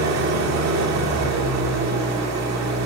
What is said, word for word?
(no speech)